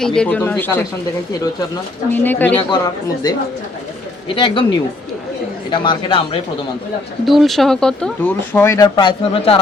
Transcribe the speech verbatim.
ঈদের জন্য যে কালেকশন দেখাইছি এটা হচ্ছে আপনার মিনা করার মধ্যে, এটা একদম নিউ, এটা মার্কেটে আমরাই প্রথম আনছি। দুল সহ কত? দুল সহ এটার প্রাইস হবে চার